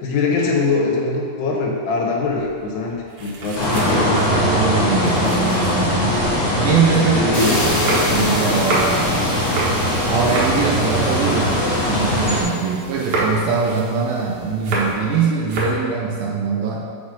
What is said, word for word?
Es que mira que el segundo, el segundo jugador, Arda Güler, justamente. Pues, como estaba jugando a Vinicius, y ahora me estaban dando a